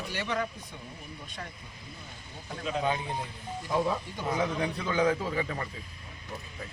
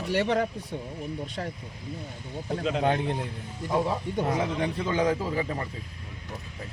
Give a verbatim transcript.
Labour office ಒಂದು ವರ್ಷ ಆಯಿತು, ಇನ್ನೂ ಅದು ಓಪನ್ ಬಾಡಿಗೆ ಇದೆ. ಇದು ಒಳ್ಳೆಯದು, ನೆನೆಸಿದ್ದು ಒಳ್ಳೆಯದಾಯಿತು, ಉದ್ಘಾಟನೆ ಮಾಡ್ತೀವಿ. Okay, thank you.